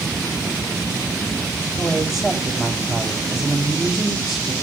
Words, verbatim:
So I accepted my plight as an amusing experience.